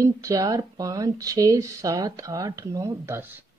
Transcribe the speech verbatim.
तीन चार पाँच छः सात आठ नौ दस।